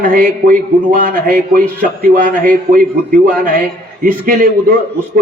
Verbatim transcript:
है, कोई गुणवान है, कोई शक्तिवान है, कोई बुद्धिवान है, इसके लिए उधर उसको